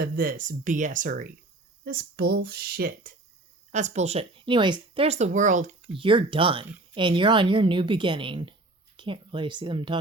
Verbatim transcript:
of this BSery. This bullshit. That's bullshit. Anyways, there's the world. You're done. And you're on your new beginning. Can't really see them talking.